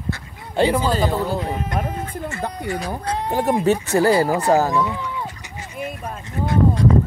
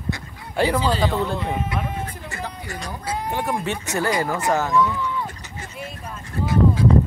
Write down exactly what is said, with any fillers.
Ayun ang mga katulad nyo. Parang din silang duck eh, no? Talagang bit sila eh, no? Sa ano?